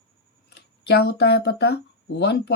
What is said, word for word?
क्या होता है पता, वन